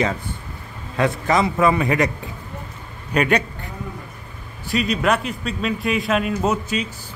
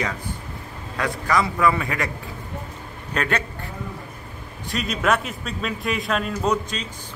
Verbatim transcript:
years has come from headache. Headache. See the blackish pigmentation in both cheeks.